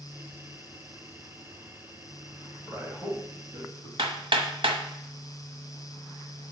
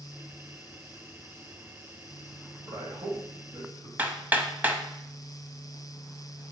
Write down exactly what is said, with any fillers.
But I hope that